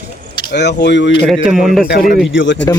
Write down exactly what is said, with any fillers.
এটা হচ্ছে মন্ডেশ্বরী, এটা